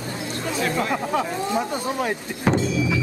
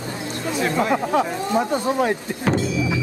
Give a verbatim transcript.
またそば行ってる。